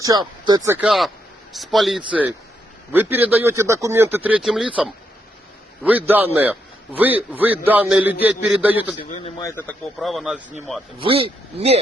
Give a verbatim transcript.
ТЦК с полицией. Вы передаете документы третьим лицам? Вы данные. Ви, ви дані людей передаєте. Ви не маєте такого права нас знімати. Ви не